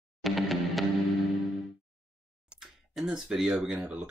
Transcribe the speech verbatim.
In this video, we're going to have a look